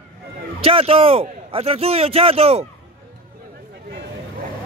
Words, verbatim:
Chato, atrás tuyo, Chato.